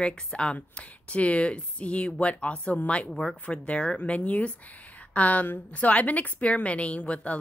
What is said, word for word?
tricks um, to see what also might work for their menus. Um, so I've been experimenting with a